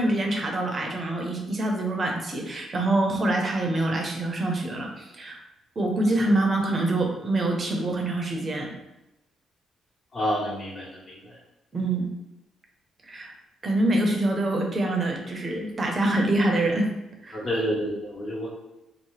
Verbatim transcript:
之间查到了癌症，然后一一下子就是晚期，然后后来他也没有来学校上学了。我估计他妈妈可能就没有挺过很长时间。啊，能明白，能明白。嗯，感觉每个学校都有这样的，就是打架很厉害的人。啊，对对对对，我就我